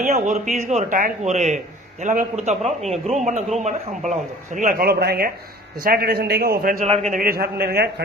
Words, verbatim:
நீங்கள் ஒரு பீஸுக்கு ஒரு டேங்க் ஒரு எல்லாமே கொடுத்த அப்புறம் நீங்கள் க்ரூம் பண்ண க்ரூம் பண்ண ஹம்பெல்லாம் வந்துடும். சரிங்களா, கவலைப்படாதீங்க. இந்த சாட்டர்டே சண்டேக்கு உங்கள் ஃப்ரெண்ட்ஸ் எல்லாருக்கும் இந்த வீடியோ ஷேர் பண்ணிடுங்க.